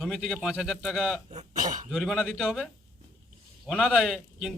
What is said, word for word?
সমিতিকে পাঁচ হাজার টাকা জরিমানা দিতে হবে। অনাদায়ে কিন্তু